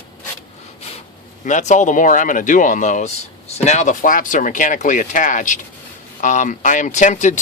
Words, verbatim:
And that's all the more I'm going to do on those. So now the flaps are mechanically attached. Um, I am tempted